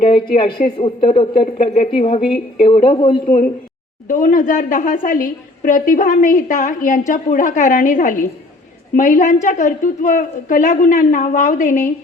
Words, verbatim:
याची अशीच उत्तरोत्तर प्रगती व्हावी एवढं बोलतून दोन हजार दहा साली प्रतिभा मेहता यांच्या पुढाकाराने झाली. महिलांच्या कर्तृत्व कलागुणांना वाव देणे